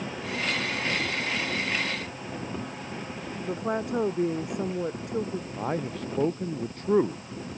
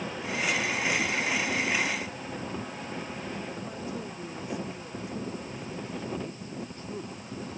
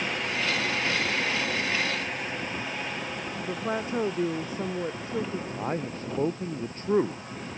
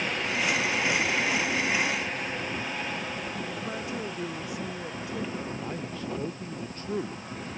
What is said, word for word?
The plateau being somewhat tilted. I have spoken the truth.